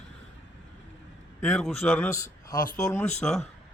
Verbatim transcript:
Eğer kuşlarınız hasta olmuşsa